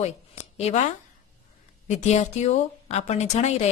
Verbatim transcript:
હોય એવા વિદ્યાર્થીઓ આપણને જણાઈ રહ્યા